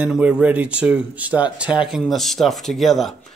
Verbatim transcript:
And we're ready to start tacking this stuff together.